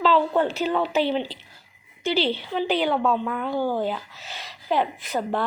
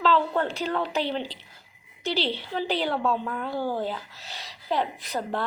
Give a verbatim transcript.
เบากว่าที่เราตีมันอีกดูดิมันตีเราเบามากเลยอะแบบสบาย